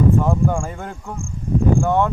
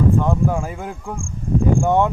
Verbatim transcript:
சார்ந்த அனைவருக்கும் எல்லா